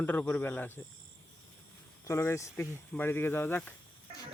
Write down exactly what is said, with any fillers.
ঘন্টার উপরে বেলা আছে। চলো গাইস দেখি বাড়ি দিকে যাওয়া যাক।